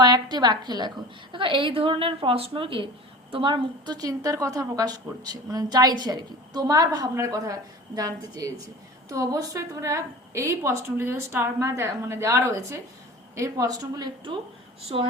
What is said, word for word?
কয়েকটি বাক্যে লেখো। দেখো এই ধরনের প্রশ্ন কি তোমার মুক্ত চিন্তার কথা প্রকাশ করছে, মানে চাইছে আর কি, তোমার ভাবনার কথা জানতে চেয়েছে। তো অবশ্যই তোমরা এই প্রশ্নগুলি যে স্টার মানে দেওয়া রয়েছে এই প্রশ্নগুলো একটু